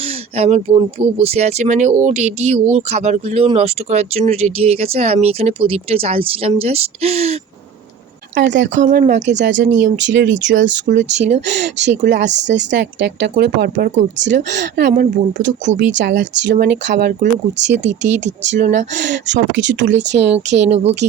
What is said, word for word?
আমার বোনপু বসে আছে, মানে ও রেডি, ও খাবারগুলো নষ্ট করার জন্য রেডি হয়ে গেছে। আর আমি এখানে প্রদীপটা জ্বালছিলাম জাস্ট। আর দেখো আমার মাকে যা যা নিয়ম ছিল, রিচুয়ালসগুলো ছিল, সেগুলো আস্তে আস্তে একটা একটা করে পরপর করছিল। আর আমার বোনপু তো খুবই জ্বালাচ্ছিল, মানে খাবারগুলো গুছিয়ে দিতেই দিচ্ছিল না, সব কিছু তুলে খেয়ে খেয়ে নেবো কি